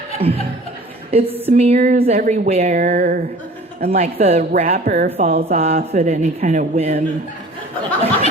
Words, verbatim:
It smears everywhere, and like the wrapper falls off at any kind of whim.